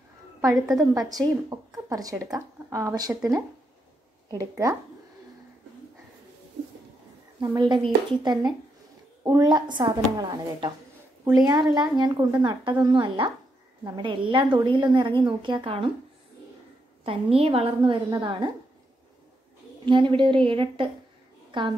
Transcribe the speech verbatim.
പഴുത്തതും പച്ചയും ഒക്കെ പറിച്ചെടുക്കാം. ആവശ്യത്തിന് എടുക്കുക. നമ്മളുടെ വീട്ടിൽ തന്നെ ഉള്ള സാധനങ്ങളാണ് കേട്ടോ. പുളിയാറില ഞാൻ കൊണ്ട് നട്ടതൊന്നുമല്ല. നമ്മുടെ എല്ലാം തൊടിയിലൊന്ന് ഇറങ്ങി നോക്കിയാൽ കാണും, തനിയെ വളർന്നു വരുന്നതാണ്. ഞാനിവിടെ ഒരു ഏഴെട്ട് കാ